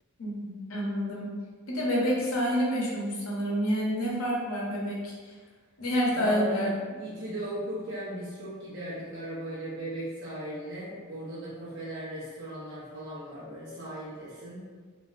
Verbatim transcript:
Hı, anladım. Bir de bebek sahili meşhurmuş sanırım. Yani ne fark var bebek diğer Ya sahiller? ben İTÜ'de okurken biz çok giderdik arabayla Bebek sahiline. Orada da kafeler, restoranlar falan var. Böyle sahildesin.